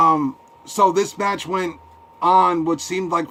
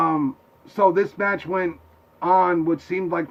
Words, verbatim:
Um, so this match went on what seemed like